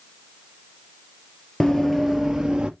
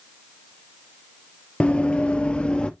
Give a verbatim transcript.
(no speech)